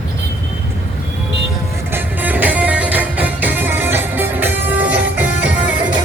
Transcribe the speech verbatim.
(no speech)